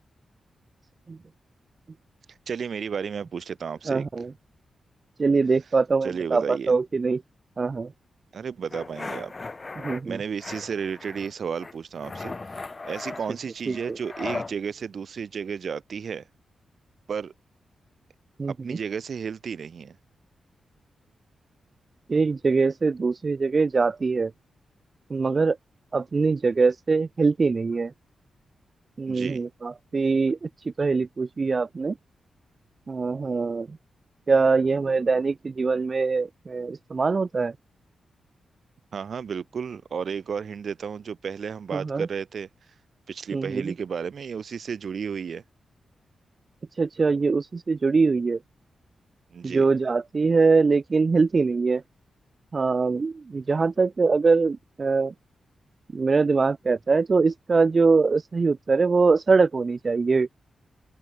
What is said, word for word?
चलिए मेरी बारी, मैं पूछ लेता हूँ हाँ आपसे एक। हाँ। चलिए देख पाता हूँ मैं चलिए बता पाता बताइए। हूँ कि नहीं। हाँ हाँ। अरे बता पाएंगे आप। हम्म, हम्म। मैंने भी इसी से रिलेटेड ये सवाल पूछता हूँ आपसे। ऐसी अच्छा कौन सी अच्छा चीज ठीक है है। जो एक जगह से दूसरी जगह जाती है पर हम्म, अपनी हम्म। जगह से हिलती नहीं है? एक जगह से दूसरी जगह जाती है मगर अपनी जगह से हिलती नहीं है। जी। हम्म, काफी अच्छी पहेली पूछी है आपने। हाँ हाँ। क्या ये हमारे दैनिक जीवन में अ, इस्तेमाल होता है? हाँ हाँ बिल्कुल। और एक और हिंट देता हूँ, जो पहले हम हाँ बात हाँ। कर रहे थे पिछली हम्म, पहेली हम्म। के बारे में, ये उसी से जुड़ी हुई है। अच्छा अच्छा, ये उसी से जुड़ी हुई है। जी। जो जाती है लेकिन हिलती नहीं है। हाँ। जहाँ तक अगर अ, मेरा दिमाग कहता है तो इसका जो सही उत्तर है वो सड़क होनी चाहिए।